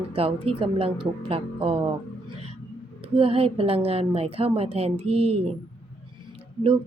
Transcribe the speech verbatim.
เก่าที่กำลังถูกผลักออกเพื่อให้พลังงานใหม่เข้ามาแทนที่ลูก